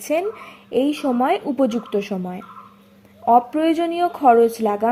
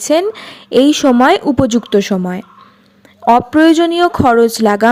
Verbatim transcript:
এই সময় উপযুক্ত সময়। অপ্রয়োজনীয় খরচ লাগা